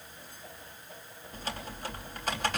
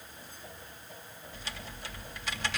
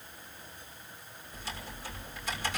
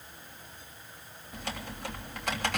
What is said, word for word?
(no speech)